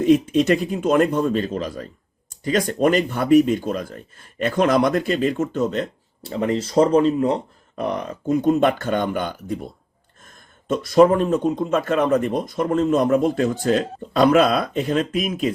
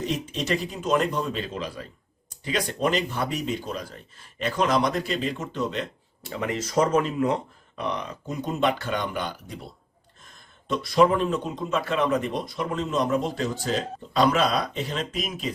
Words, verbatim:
এটাকে কিন্তু অনেকভাবে বের করা যায়, ঠিক আছে, অনেকভাবেই বের করা যায়। এখন আমাদেরকে বের করতে হবে মানে সর্বনিম্ন কোন কোন বাটখারা আমরা দিব। তো সর্বনিম্ন কোন কোন বাটখারা আমরা দিব, সর্বনিম্ন আমরা বলতে হচ্ছে আমরা এখানে তিন কেজি